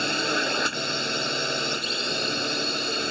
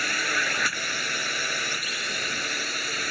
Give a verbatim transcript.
(no speech)